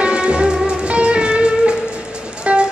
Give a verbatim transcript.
(no speech)